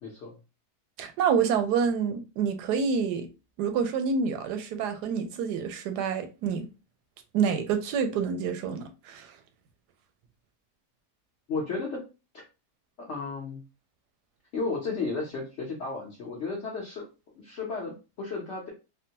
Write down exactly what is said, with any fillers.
没错。那我想问，你可以，如果说你女儿的失败和你自己的失败，你哪个最不能接受呢？我觉得的，嗯，因为我最近也在学学习打网球，我觉得他的失失败的不是他的。